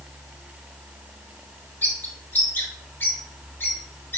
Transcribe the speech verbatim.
(no speech)